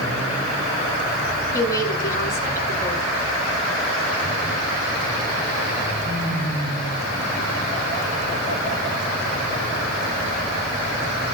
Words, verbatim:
He waited down the skeptical.